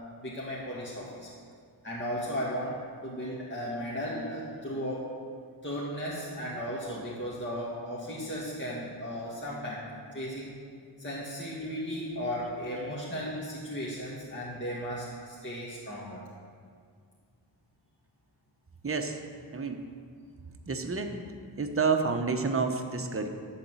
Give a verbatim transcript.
become a police officer. And also I want to build a medal through thirdness, and also because the officers can uh, sometimes facing sensitivity or emotional situations and they must stay stronger. Yes, I mean, discipline is the foundation of this career.